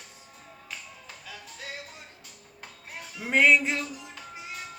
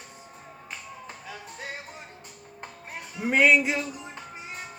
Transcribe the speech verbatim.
mingle